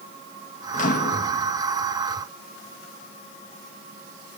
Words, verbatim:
(no speech)